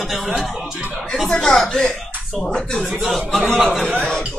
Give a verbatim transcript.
エリザガーでそう持ってるんですよ。